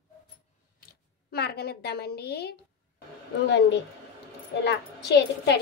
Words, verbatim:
మరగనిద్దామండి. ఇంకండి ఇలా చేతికి తడి